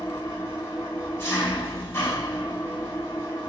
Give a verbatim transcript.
(no speech)